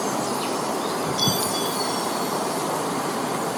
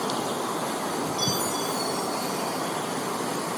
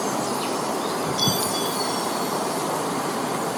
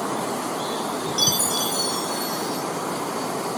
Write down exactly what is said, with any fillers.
(no speech)